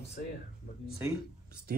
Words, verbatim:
See ya. See? Still